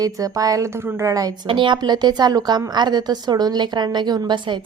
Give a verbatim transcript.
यायचं, पायाला धरून रडायचं आणि आपलं ते चालू काम अर्ध्यातच सोडून लेकरांना घेऊन बसायचं.